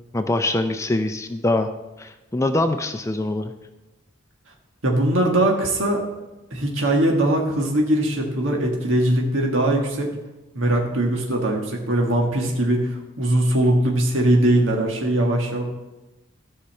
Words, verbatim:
Ha, başlangıç seviyesi için daha. Bunlar daha mı kısa sezon olarak? Ya bunlar daha kısa, hikayeye daha hızlı giriş yapıyorlar. Etkileyicilikleri daha yüksek. Merak duygusu da daha yüksek. Böyle One Piece gibi uzun soluklu bir seri değiller. Her şey yavaş yavaş.